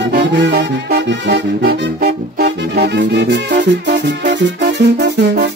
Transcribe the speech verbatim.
(no speech)